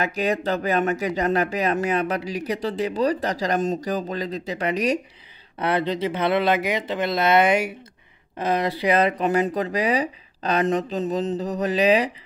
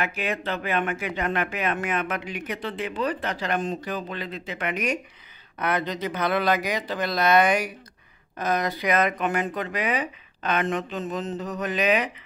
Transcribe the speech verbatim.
থাকে তবে আমাকে জানাবে, আমি আবার লিখে তো দেবো, তাছাড়া মুখেও বলে দিতে পারি। আর যদি ভালো লাগে তবে লাইক শেয়ার কমেন্ট করবে। আর নতুন বন্ধু হলে